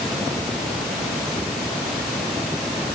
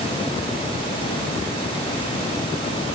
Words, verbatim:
(no speech)